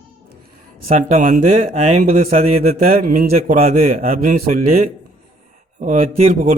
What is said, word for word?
சட்டம் வந்து ஐம்பது சதவீதத்தை மிஞ்சக்கூடாது அப்படின்னு சொல்லி தீர்ப்பு கொடு